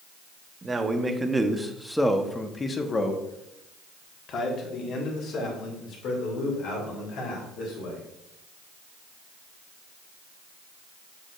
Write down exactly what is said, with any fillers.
Now we make a noose, so from a piece of rope, tie it to the end of the sapling and spread the loop out on the path this way.